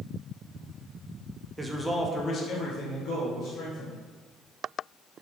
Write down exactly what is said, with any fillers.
His resolve to risk everything and go was strengthened.